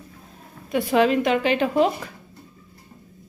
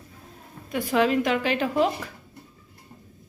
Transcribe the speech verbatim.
তো সয়াবিন তরকারিটা হোক।